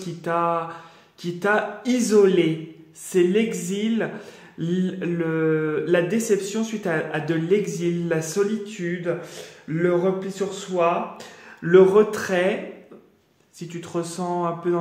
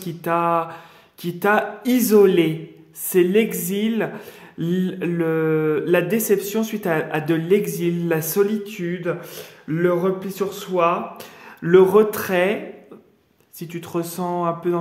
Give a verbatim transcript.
qui t'a qui t'a isolé. C'est l'exil, le, la déception suite à, à de l'exil, la solitude, le repli sur soi, le retrait. Si tu te ressens un peu dans